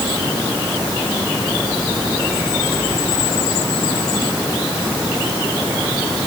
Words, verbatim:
(no speech)